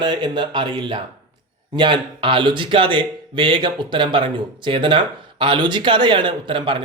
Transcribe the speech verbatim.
എന്ന് അറിയില്ല. ഞാൻ ആലോചിക്കാതെ വേഗം ഉത്തരം പറഞ്ഞു. ചേതന ആലോചിക്കാതെയാണ് ഉത്തരം പറഞ്ഞത്.